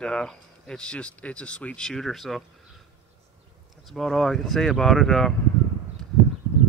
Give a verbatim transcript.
uh, it's just it's a sweet shooter. So that's about all I can say about it. Uh,